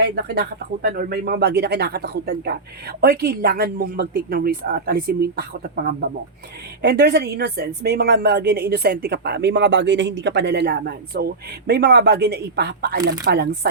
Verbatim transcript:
na kinakatakutan or may mga bagay na kinakatakutan ka or kailangan mong mag-take ng risk at alisin mo yung takot at pangamba mo. And there's an innocence. May mga bagay na inosente ka pa. May mga bagay na hindi ka pa nalalaman. So, may mga bagay na ipapaalam pa lang sa